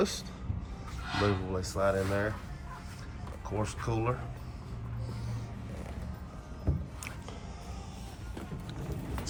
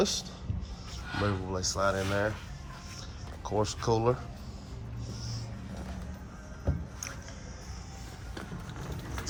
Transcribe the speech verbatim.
Movable, they slide in there. Of course, cooler.